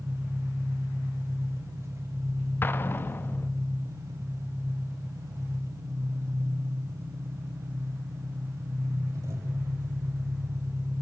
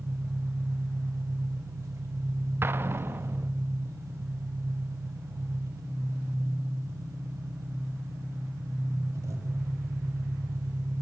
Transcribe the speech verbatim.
(no speech)